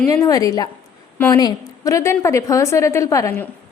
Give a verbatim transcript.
കഴിഞ്ഞെന്ന് വരില്ല മോനെ, വൃദ്ധൻ പരിഭവസ്വരത്തിൽ പറഞ്ഞു.